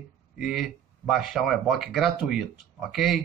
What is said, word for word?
e baixar um e-book gratuito, ok?